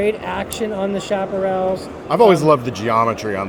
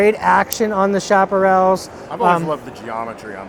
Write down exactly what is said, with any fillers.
Great action on the chaparrals. I've always um, loved the geometry on